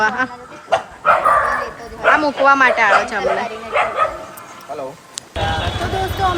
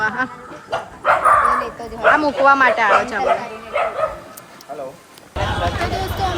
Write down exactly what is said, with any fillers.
આ મૂકવા માટે આવ્યો છે અમને. તો દોસ્તો